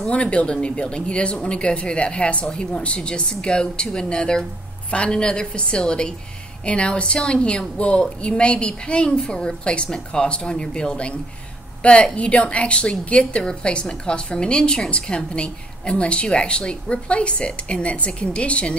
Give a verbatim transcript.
want to build a new building. He doesn't want to go through that hassle. He wants to just go to another, find another facility. And I was telling him, well, you may be paying for replacement cost on your building, but you don't actually get the replacement cost from an insurance company unless you actually replace it, and that's a condition.